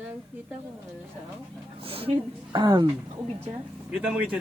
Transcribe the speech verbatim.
Kita ko nga sa ako. Ugid siya? Kita mo gid siya.